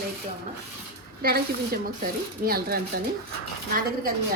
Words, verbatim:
like అమ్మ direct చూపించమ్మ ఒకసారి మీ ultra అంతని నా దగ్గరికి అది మీ